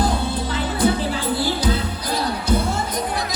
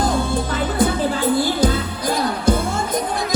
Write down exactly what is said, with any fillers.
ไปไม่ใช่ไปแบบนี้นะ